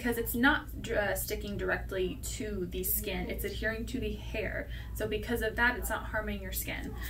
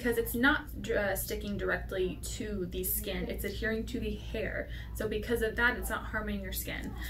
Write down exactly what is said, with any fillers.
because it's not uh, sticking directly to the skin, it's adhering to the hair. So because of that, it's not harming your skin.